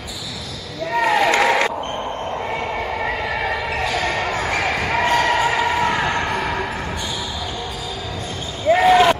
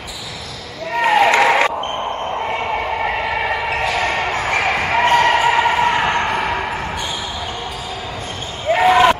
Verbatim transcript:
Yeah!